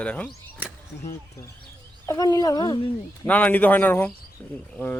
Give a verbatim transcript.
এখন এখন নিলাম না না নিতে হয় না ওরকম